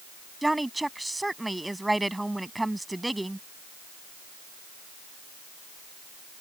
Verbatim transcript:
Johnny Chuck certainly is right at home when it comes to digging.